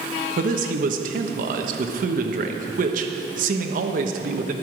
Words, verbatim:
For this he was tantalized with food and drink, which, seeming always to be within